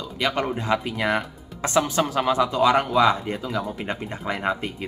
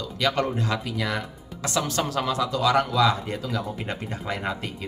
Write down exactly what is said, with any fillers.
Dia kalau udah hatinya kesemsem sama satu orang, wah dia tuh nggak mau pindah-pindah ke lain hati gitu.